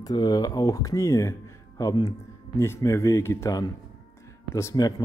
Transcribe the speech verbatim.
Und auch Knie haben nicht mehr wehgetan. Das merkt man.